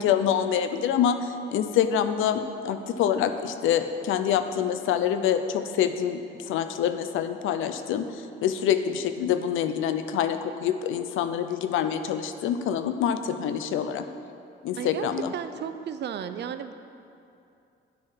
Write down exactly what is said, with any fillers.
yanında olmayabilir ama Instagram'da aktif olarak, işte, kendi yaptığım eserleri ve çok sevdiğim sanatçıların eserlerini paylaştığım ve sürekli bir şekilde bununla ilgili, hani, kaynak okuyup insanlara bilgi vermeye çalıştığım kanalım var tabii, hani, şey olarak Ay, Instagram'da. gerçekten çok güzel. Yani